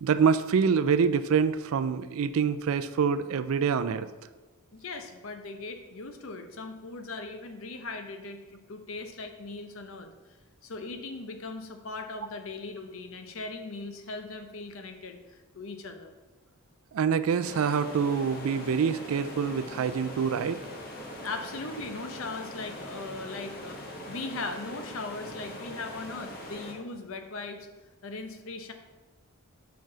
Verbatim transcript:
That must feel very different from eating fresh food every day on earth. Yes, but they get used to it. Some foods are even rehydrated to, to taste like meals on earth. So eating becomes a part of the daily routine and sharing meals help them feel connected to each other. And I guess I have to be very careful with hygiene too, right? Absolutely, no showers like uh, like uh, we have no showers like we have on earth. They use wet wipes, rinse-free